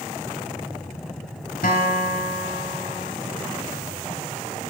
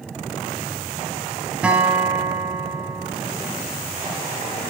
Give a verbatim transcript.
(no speech)